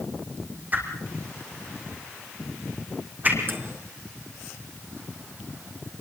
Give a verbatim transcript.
(no speech)